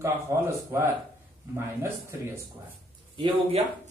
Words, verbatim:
का whole square minus three square. ये हो गया